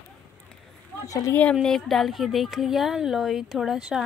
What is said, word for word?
चलिए हमने एक डाल के देख लिया। लोई थोड़ा सा